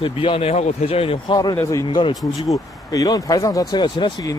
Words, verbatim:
미안해 하고 대자연이 화를 내서 인간을 조지고 이런 발상 자체가 지나치게